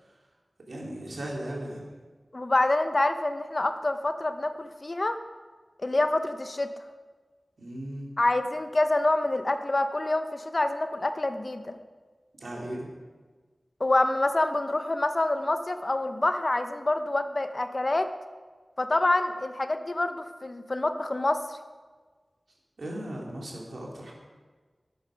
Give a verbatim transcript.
يعني سهل أوي يعني. وبعدين انت عارف ان احنا اكتر فترة بناكل فيها اللي هي فترة الشتاء. إمم. عايزين كذا نوع من الاكل بقى، كل يوم في الشتاء عايزين ناكل اكلة جديدة. أيوه. واما مثلا بنروح مثلا المصيف او البحر عايزين برضو وجبة اكلات، فطبعا الحاجات دي برضو في في المطبخ المصري. إيه المصيف ده أكتر حاجة.